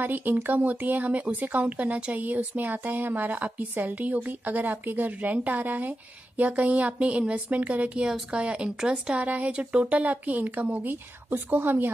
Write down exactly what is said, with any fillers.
हमारी इनकम होती है हमें उसे काउंट करना चाहिए। उसमें आता है हमारा आपकी सैलरी होगी, अगर आपके घर रेंट आ रहा है या कहीं आपने इन्वेस्टमेंट कर रखी है उसका या इंटरेस्ट आ रहा है, जो टोटल आपकी इनकम होगी उसको हम यहाँ